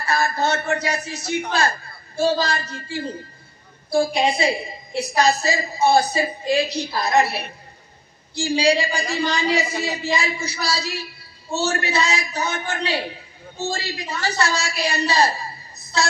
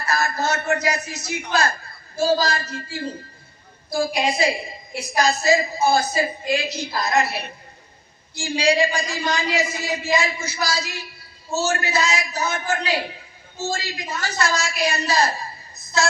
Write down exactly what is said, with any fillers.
धौलपुर जैसी सीट पर दो बार जीती हूँ, तो कैसे? इसका सिर्फ और सिर्फ एक ही कारण है कि मेरे पति माननीय श्री बी एल कुशवाहा जी पूर्व विधायक धौलपुर ने पूरी विधानसभा के अंदर